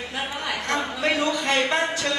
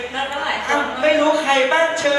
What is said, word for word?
ไม่รู้ใครบ้างเชิญ